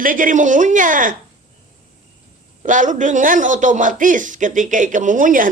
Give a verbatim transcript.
dia jadi mengunyah. Lalu dengan otomatis ketika ikan mengunyah,